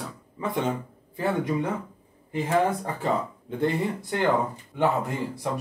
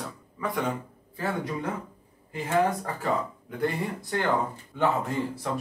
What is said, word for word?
مثلا في هذه الجملة he has a car، لديه سيارة. لاحظ هي